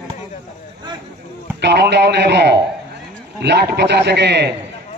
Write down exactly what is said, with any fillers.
Countdown ହେବ last पचास second.